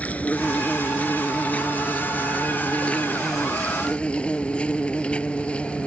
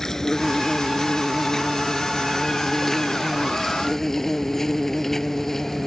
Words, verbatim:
(no speech)